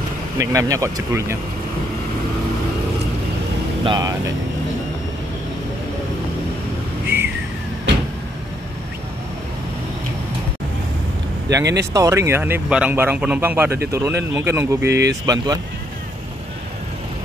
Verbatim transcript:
Nickname-nya kok jedulnya. Nah, ini. Yang ini storing ya, ini barang-barang penumpang pada diturunin, mungkin nunggu bis bantuan.